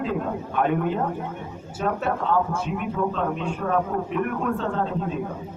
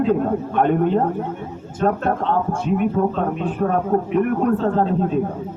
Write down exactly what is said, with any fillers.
Hallelujah. जब तक आप जीवित हो परमेश्वर आपको बिल्कुल सजा नहीं देगा।